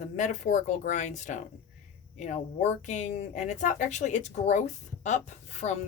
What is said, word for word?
the metaphorical grindstone, you know, working, and it's actually, it's growth up from